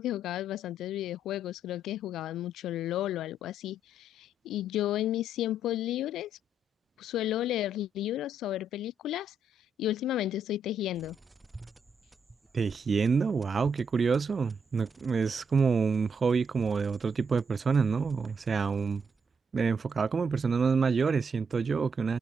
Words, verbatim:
que jugabas bastantes videojuegos, creo que jugabas mucho LOL o algo así. Y yo en mis tiempos libres suelo leer libros o ver películas y últimamente estoy tejiendo. Tejiendo, wow, qué curioso. No- es como un hobby como de otro tipo de personas, ¿no? O sea, un enfocado como en personas más mayores, siento yo, que una